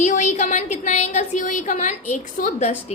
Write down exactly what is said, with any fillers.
COE का मान कितना है एंगल सीओई का मान एक सौ दस डिग्री।